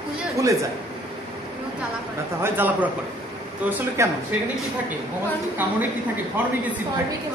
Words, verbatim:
ফুলে যায়, ব্যথা হয়, জ্বালা পোড়া করে। তো আসলে কেন? সেখানে কি থাকে? কামড়ে কি থাকে? ফরমিক অ্যাসিড থাকে।